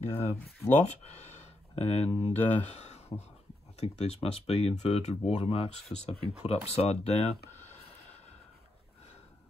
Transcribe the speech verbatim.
uh, lot, and uh, I think these must be inverted watermarks because they've been put upside down.